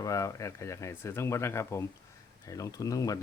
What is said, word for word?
ว่าแอดก็อยากให้ซื้อทั้งหมดนะครับผมให้ลงทุนทั้งหมด